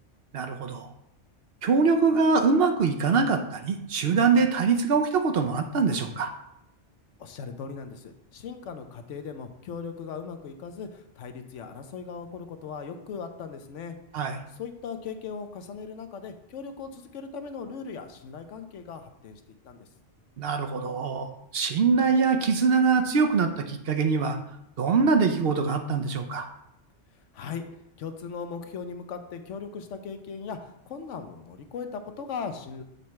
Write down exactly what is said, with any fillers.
なるほど。協力がうまくいかなかったり、集団で対立が起きたこともあったんでしょうか？おっしゃる通りなんです。進化の過程でも協力がうまくいかず、対立や争いが起こることはよくあったんですね。はい。そういった経験を重ねる中で、協力を続けるためのルールや信頼関係が発展していったんです。なるほど。信頼や絆が強くなったきっかけには、どんな出来事があったんでしょうか？はい。共通の目標に向かって協力した経験や困難を乗り越えたことが信